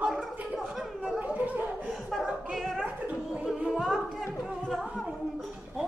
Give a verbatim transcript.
Wat